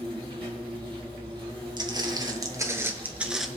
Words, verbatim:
(no speech)